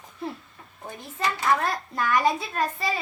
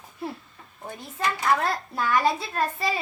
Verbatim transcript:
ഒരു ദിവസം അവള് നാലഞ്ച് ഡ്രസ്സ്